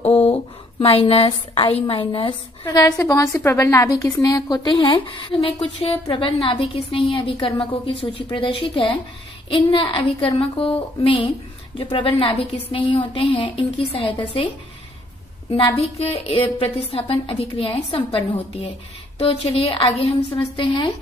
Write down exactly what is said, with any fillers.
O minus आई minus प्रकार से बहुत से प्रबल नाभिक स्नेहक होते हैं। हमें कुछ प्रबल नाभिक स्नेही अभिकर्मकों की सूची प्रदर्शित है। इन अभिकर्मकों में जो प्रबल नाभिक स्नेही होते हैं, इनकी सहायता से नाभिक प्रतिस्थापन अभिक्रियाएं संपन्न होती है। तो चलिए आगे हम समझते हैं।